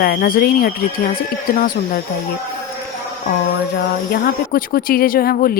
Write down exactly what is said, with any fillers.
नज़रें ही नहीं हट रही थी यहाँ से, इतना सुंदर था ये। और यहाँ पे कुछ कुछ चीज़ें जो हैं वो